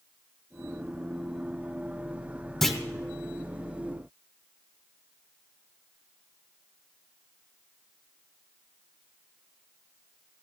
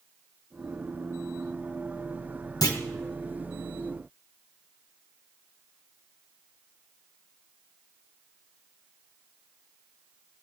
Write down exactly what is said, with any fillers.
(no speech)